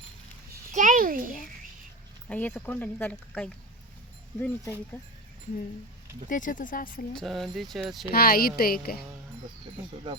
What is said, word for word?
हे तर कोंडा निघालं का काय दोन्ही चावी का त्याच्यातच असेल ना. हा इथं एक आहे.